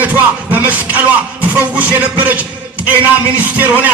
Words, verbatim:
በመስቀሏ ትፈውስ የነበረች ጤና ሚኒስቴር ሆነ